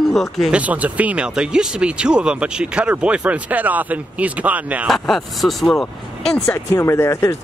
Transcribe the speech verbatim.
looking. This one's a female. There used to be two of them, but she cut her boyfriend's head off and he's gone now. That's just a little insect humor there. There's